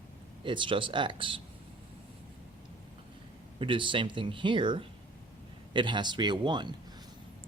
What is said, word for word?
it's just x. We do the same thing here. It has to be a one.